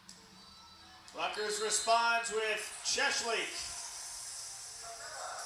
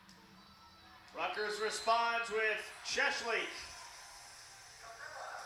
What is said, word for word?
Rutgers responds with Chesley.